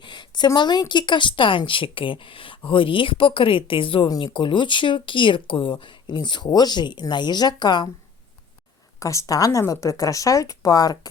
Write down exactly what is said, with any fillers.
Це маленькі каштанчики. Горіх покритий зовні колючою кіркою. Він схожий на їжака. Каштанами прикрашають парки.